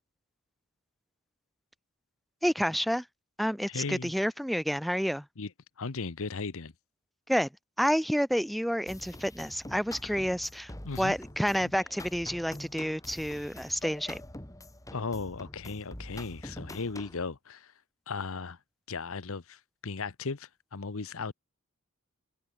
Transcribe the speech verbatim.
Hey, Kasha. Um, it's good to Hey, hear from you again. How are you? you, I'm doing good. How you doing? Good. I hear that you are into fitness. I was curious hmm what kind of activities you like to do to uh, stay in shape. Oh, okay, okay. So here we go. Uh, yeah, I love being active. I'm always out